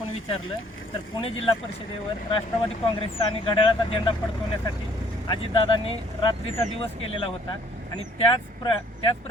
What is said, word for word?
आपण विचारलं तर पुणे जिल्हा परिषदेवर राष्ट्रवादी काँग्रेसचा आणि घड्याळाचा झेंडा फडकवण्यासाठी अजितदादांनी रात्रीचा दिवस केलेला होता आणि त्याच प्र त्याच